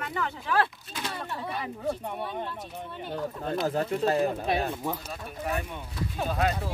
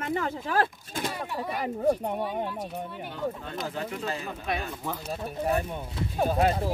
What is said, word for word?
mà nọ rồi rồi ăn nữa nọ nọ nọ nọ nọ nọ nọ nọ nọ nọ nọ nọ nọ nọ nọ nọ